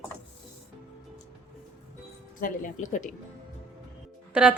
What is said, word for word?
झालेलं आहे आपलं कटिंग. तर आता